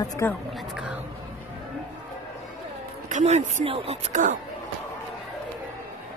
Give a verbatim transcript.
Let's go, let's go. Come on, Snow, let's go.